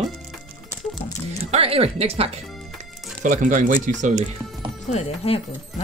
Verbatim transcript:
Alright, anyway, next pack. I feel like I'm going way too slowly. そうやで、早く。